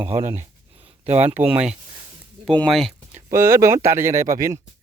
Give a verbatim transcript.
ของเขานั่นนี่แต่ว่าโป่งไม้โป่งไม้เปิดเบิ่งมันตัดได้ยังไงป่าพิน